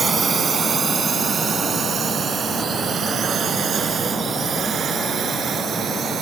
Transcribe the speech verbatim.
(no speech)